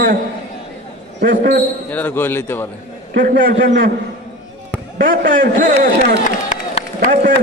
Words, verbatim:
প্রস্তুত, এরা গোল নিতে পারে। কিক নেওয়ার জন্য ব্যাট পায়ের ছেড়ে বসা, ব্যাট